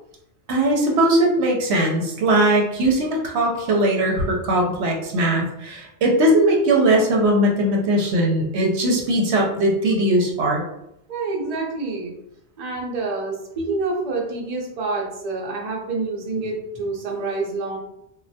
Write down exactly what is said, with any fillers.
I suppose it makes sense, like using a calculator for complex math. It doesn't make you less of a mathematician, it just speeds up the tedious part. Yeah, exactly. And uh, speaking of uh, tedious parts, uh, I have been using it to summarize long